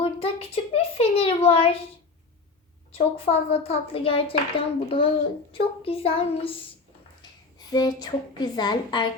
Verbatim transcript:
Burada küçük bir feneri var. Çok fazla tatlı gerçekten. Bu da çok güzelmiş. Ve çok güzel.